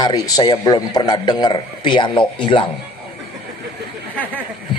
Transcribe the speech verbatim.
Hari saya belum pernah dengar piano hilang.